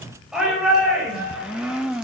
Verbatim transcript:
Are you ready?